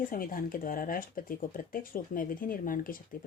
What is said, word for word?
संविधान के द्वारा राष्ट्रपति को प्रत्यक्ष रूप में विधि निर्माण की शक्ति